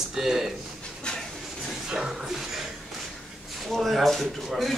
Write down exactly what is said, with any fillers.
Stick. What?